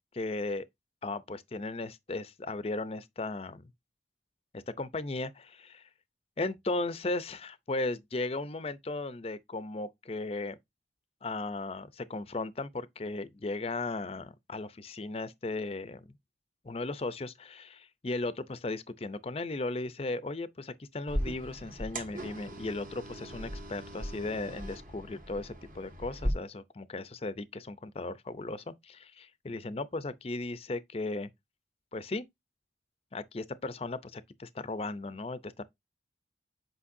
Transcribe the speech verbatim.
que, ah, pues tienen este, es- abrieron esta, esta compañía. Entonces, pues llega un momento donde como que ah, se confrontan porque llega a la oficina este, uno de los socios y el otro pues está discutiendo con él y luego le dice, oye, pues aquí están los libros, enséñame, dime. Y el otro pues es un experto así de, en descubrir todo ese tipo de cosas, a eso, como que a eso se dedica, es un contador fabuloso. Y le dice, no, pues aquí dice que, pues sí, aquí esta persona pues aquí te está robando, ¿no? Te está